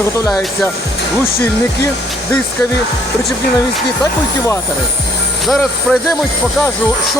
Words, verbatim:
Виготовляються глушильники дискові, причепні навісні та культиватори. Зараз пройдемось, покажу, що